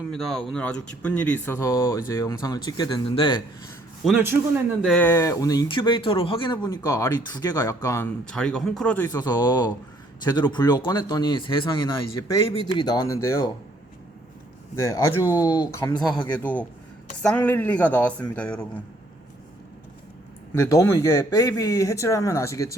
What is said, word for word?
입니다. 오늘 아주 기쁜 일이 있어서 이제 영상을 찍게 됐는데, 오늘 출근했는데 오늘 인큐베이터를 확인해 보니까 알이 두 개가 약간 자리가 헝클어져 있어서 제대로 보려고 꺼냈더니 세상에나 이제 베이비들이 나왔는데요. 네, 아주 감사하게도 쌍릴리가 나왔습니다, 여러분. 근데 너무 이게 베이비 해치를 하면 아시겠지만